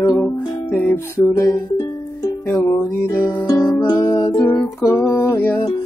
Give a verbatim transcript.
내 입술에 영원히 남아둘 거야.